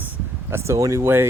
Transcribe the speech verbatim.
That's the only way